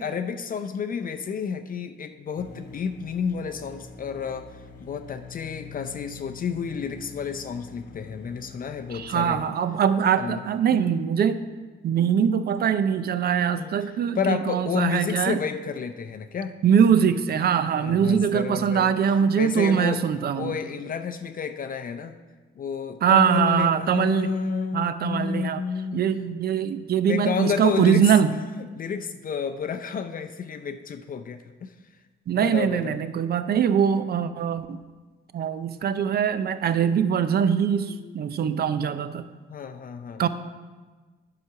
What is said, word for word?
Arabic songs में भी वैसे ही है कि एक बहुत डीप मीनिंग वाले सॉन्ग्स और बहुत अच्छे खासी सोची हुई लिरिक्स वाले सॉन्ग्स लिखते हैं। मैंने सुना है बहुत हाँ सारे। हाँ, अब अब आ, नहीं मुझे मीनिंग तो पता ही नहीं चला है आज तक पर कि आप कौन वो सा है म्यूजिक क्या से है। वाइब कर लेते हैं ना क्या? म्यूजिक से, हाँ हाँ, हाँ म्यूजिक अगर पसंद आ गया सर, मुझे वैसे तो वो मैं सुनता वो हूँ। इमरान हाशमी का एक गाना है ना, वो हाँ हाँ तमल्ली। हाँ, तमल्ली। हाँ तमल्ली, हाँ। ये ये ये भी मैं मैंने कहूंगा उसका तो लिरिक्स ओरिजिनल। लिरिक्स बुरा कहूंगा इसीलिए मैं चुप हो गया। नहीं नहीं नहीं बताओ नहीं बताओ। नहीं, कोई बात नहीं। वो अ, अ, अ, इसका जो है मैं अरेबिक वर्जन ही सु- सुनता हूँ ज्यादातर। हाँ हाँ हाँ।